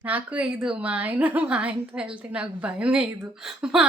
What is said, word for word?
నాకు ఎయదు. మా ఆయన మా ఆయనతో ఎళ్తే నాకు భయమేయదు. మా